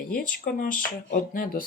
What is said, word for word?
Яєчко наше одне до